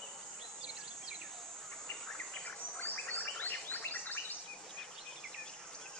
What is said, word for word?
(no speech)